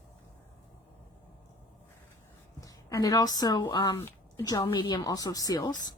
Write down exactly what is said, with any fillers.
And it also, um, gel medium also seals.